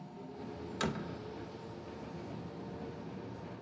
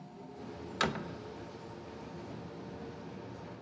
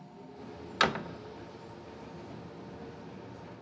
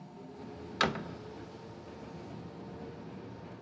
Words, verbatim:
(no speech)